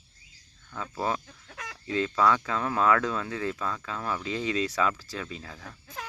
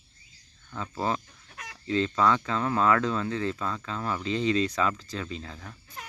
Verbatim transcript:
அப்போது இதை பார்க்காம மாடு வந்து இதை பார்க்காம அப்படியே இதை சாப்பிட்டுச்சு அப்படின்னா தான்